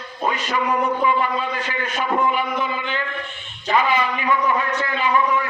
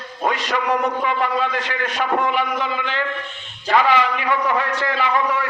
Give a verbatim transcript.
বৈষম্যমুক্ত বাংলাদেশের সফল আন্দোলনে যারা নিহত হয়েছে আহত